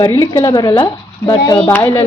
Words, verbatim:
ಬರೀಲಿಕ್ಕೆಲ್ಲ ಬರಲ್ಲ, ಬಟ್ ಬಾಯಲ್ಲೆಲ್ಲ